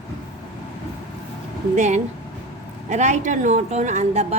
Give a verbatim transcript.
Then write a note on, on the